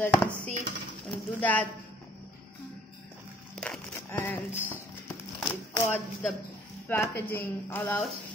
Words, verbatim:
As you can see, I'm gonna do that. And we've got the packaging all out.